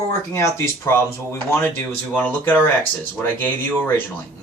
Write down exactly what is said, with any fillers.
We're working out these problems. What we want to do is we want to look at our x's, what I gave you originally.